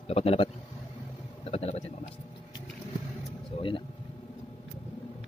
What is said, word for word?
Lapat na lapat. Lapat na lapat yan mga master. So, yan na.